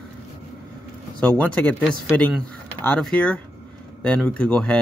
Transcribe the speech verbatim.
So once I get this fitting out of here, then we could go ahead